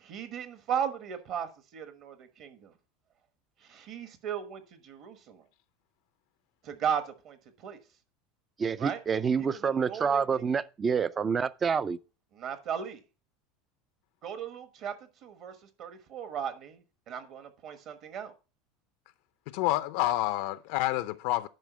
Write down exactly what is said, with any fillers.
He didn't follow the apostasy of the northern kingdom. He still went to Jerusalem, to God's appointed place. Yeah, he, right? and he, he was, was from the tribe of Na yeah, from Naphtali. Naphtali. Go to Luke chapter two, verses thirty-four, Rodney, and I'm going to point something out. It's what uh, out of the prophet.